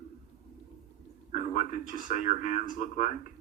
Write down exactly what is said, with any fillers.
And what did you say your hands look like?